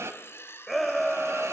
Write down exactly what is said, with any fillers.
(no speech)